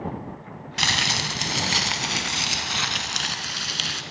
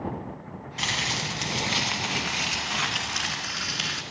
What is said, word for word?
(no speech)